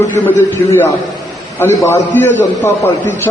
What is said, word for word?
मध्ये ठेवूया आणि भारतीय जनता पार्टीच्या